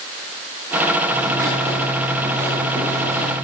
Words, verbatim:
(no speech)